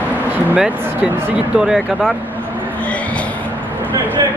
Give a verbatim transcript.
Himmet kendisi gitti oraya kadar.